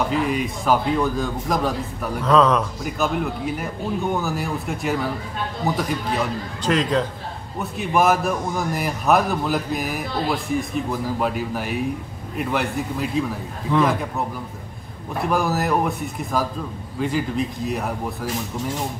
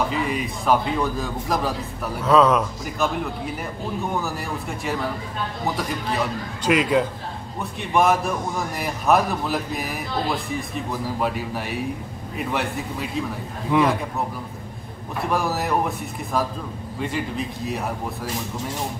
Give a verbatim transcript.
काफ़ी साफ़ी और वकला बरादरी से ताल्लुक है, हाँ बड़े काबिल वकील हैं। उनको उन्होंने उसका चेयरमैन मुंतखब किया उन्होंने, ठीक है। उसके बाद उन्होंने हर मुल्क में ओवरसीज़ की गवर्निंग बॉडी बनाई, एडवाइजरी कमेटी बनाई कि क्या क्या प्रॉब्लम्स है। उसके बाद उन्होंने ओवरसीज़ के साथ विजिट भी किए बहुत सारे मुल्कों में।